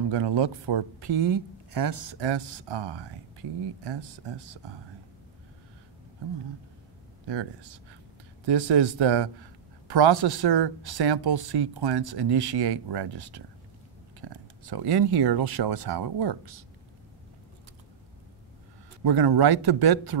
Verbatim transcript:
I'm going to look for P S S I. P S S I. Come on. There it is. This is the processor sample sequence initiate register. Okay. So in here, it'll show us how it works. We're going to write to bit three.